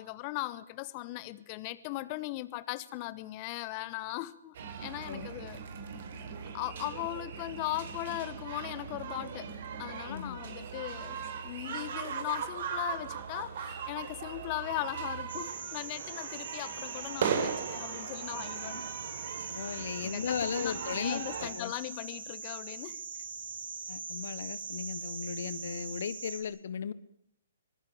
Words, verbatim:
அதுக்கப்புறம் நான் அவங்ககிட்ட சொன்னேன். இதுக்கு நெட் மட்டும் நீங்க இப்ப அட்டாச் பண்ணாதீங்க. வேணாம். ஏன்னா எனக்கு அது அ அவளுக்கு கொஞ்சம் ஆக்வர்டா இருக்குமோன்னு எனக்கு ஒரு தாட்டு. அதனால நான் வந்துட்டு இது நான் சிம்பிளா வச்சுக்கிட்டா எனக்கு சிம்பிளாவே அழகா இருக்கும். நான் நெட்டு நான் திருப்பி அப்புறம் கூட நான் வச்சுக்கிறேன் அப்படின்னு சொல்லி நான் வாங்கிட்டு வந்தேன். எங்க அக்கா திட்டுனா, "ஏன் இந்த ஸ்டண்ட் நீ பண்ணிக்கிட்டு இருக்க?" அப்படின்னு. அ ரொம்ப அழகா சொன்னீங்க. அந்த உங்களுடைய அந்த உடை தேர்வுல இருக்க மினிமம்